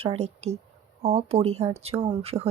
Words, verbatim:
একটি অপরিহার্য অংশ হয়ে